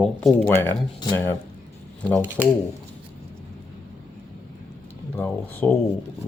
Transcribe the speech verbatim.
หลวงปู่แหวนนะครับเราสู้เราสู้